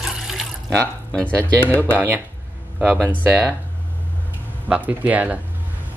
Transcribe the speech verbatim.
Đó, mình sẽ chế nước vào nha, và mình sẽ bật bếp ga lên.